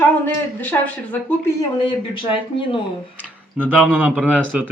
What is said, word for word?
Вони дешевші в закупі є, вони є бюджетні. Ну. Недавно нам принесли